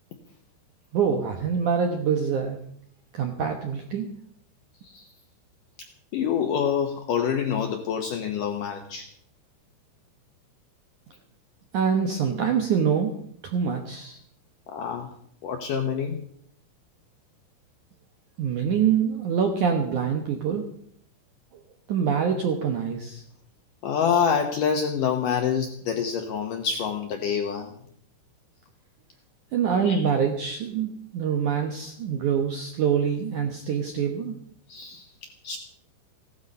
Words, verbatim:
Oh, arranged marriage builds uh, compatibility. You uh, already know the person in love marriage. And sometimes you know too much. Ah, what's your meaning? Meaning, love can blind people, the marriage open eyes. Ah, at last in love marriage, there is a romance from the day one. In early marriage, the romance grows slowly and stays stable.